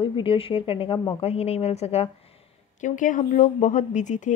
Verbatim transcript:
कोई video share करने का मौका ही नहीं मिल सका क्योंकि हम लोग बहुत बिजी थे।